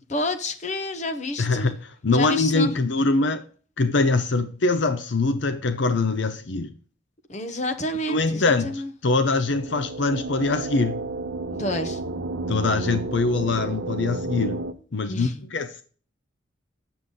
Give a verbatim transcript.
Podes crer, já viste? Não já há viste ninguém não? que durma que tenha a certeza absoluta que acorda no dia a seguir. Exatamente. No entanto, exatamente. toda a gente faz planos para o dia a seguir. Pois. Toda a gente põe o alarme para o dia a seguir. Mas nunca é